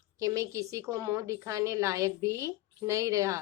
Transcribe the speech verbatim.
कि मैं किसी को मुंह दिखाने लायक भी नहीं रहा।